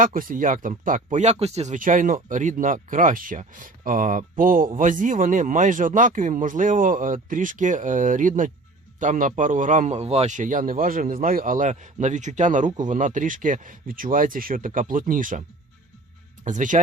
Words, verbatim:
якості, як там? Так, по якості, звичайно, рідна краща. По вазі вони майже однакові, можливо, трішки рідна там на пару грам важче. Я не важив, не знаю, але на відчуття на руку вона трішки відчувається, що така плотніша. Звичайно,